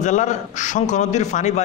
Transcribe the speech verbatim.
জেলার শঙ্খ নদীর পানি